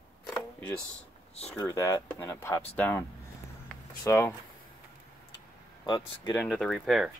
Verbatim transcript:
you just screw that and then it pops down. So let's get into the repair.